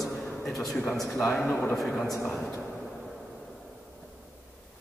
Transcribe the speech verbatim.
etwas für ganz Kleine oder für ganz Alte.